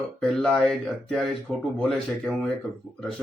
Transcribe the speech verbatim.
પહેલા એ અત્યારે જ ખોટું બોલે છે કે હું એક રસોઈ